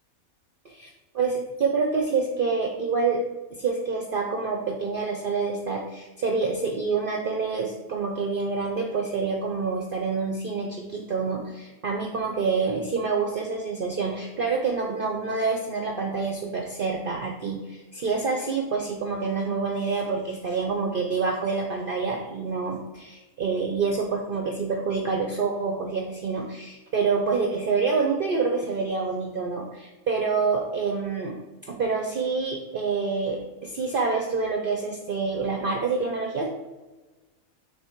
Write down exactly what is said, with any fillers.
Pues, yo creo que si es que igual, si es que está como pequeña la sala de estar, sería se y una tele es como que bien grande, pues sería como estar en un cine chiquito, ¿no? A mí como que sí me gusta esa sensación. Claro que no no no debes tener la pantalla súper cerca a ti. Si es así, pues sí, como que no es muy buena idea porque estaría como que debajo de la pantalla y no, eh, y eso pues como que sí perjudica los ojos y así, ¿no? Pero pues de que se vería bonito, yo creo que se vería bonito, ¿no? Pero, em, pero sí, eh, sí sabes tú de lo que es este, las marcas y tecnologías.